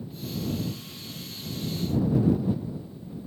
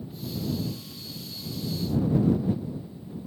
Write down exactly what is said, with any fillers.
(no speech)